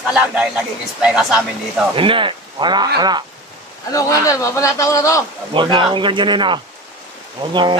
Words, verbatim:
ka lang dahil naging spy ka sa amin dito. Hindi. Wala, wala. Ano, Commander? Mapanataw na to? Huwag na akong ganyanin ah. Huwag na akong